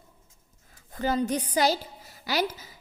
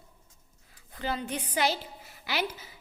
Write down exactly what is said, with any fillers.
from this side, and